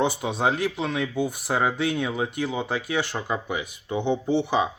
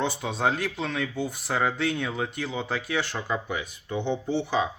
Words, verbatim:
Просто заліплений був всередині, летіло таке, що капець. Того пуха